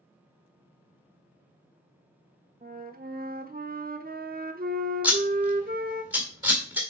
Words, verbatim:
(no speech)